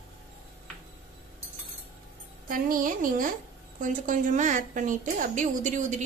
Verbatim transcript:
தண்ணியை நீங்க கொஞ்சம் கொஞ்சமா ஆட் பண்ணிட்டு அப்படியே உதிரி உதிரி